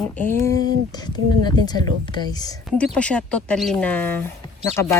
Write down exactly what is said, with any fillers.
And tingnan natin sa loob guys. Hindi pa siya totally na nakabali.